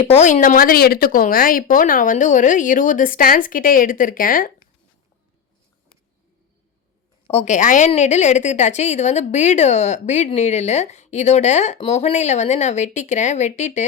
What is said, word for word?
இப்போது இந்த மாதிரி எடுத்துக்கோங்க. இப்போது நான் வந்து ஒரு இருபது ஸ்டாண்ட்ஸ் கிட்டே எடுத்திருக்கேன். Okay, iron needle எடுத்துக்கிட்டாச்சு. இது வந்து பீடு பீட் நீடில். இதோட முகனையில் வந்து நான் வெட்டிக்கிறேன். வெட்டிட்டு